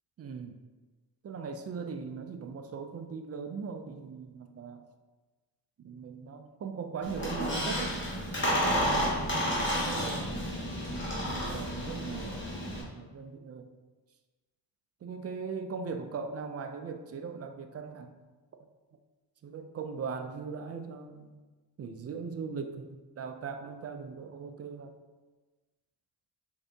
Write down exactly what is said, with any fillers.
Ừ. Tức là ngày xưa thì nó chỉ có một số thông tin lớn thôi, thì hoặc là mình nó không có quá nhiều thông tin nhất. Đơn vị hơn. Thế những cái công việc của cậu nào ngoài cái việc chế độ làm việc căng thẳng, chế độ công đoàn ưu đãi cho nghỉ dưỡng du lịch, đào tạo nâng cao trình độ, ok không?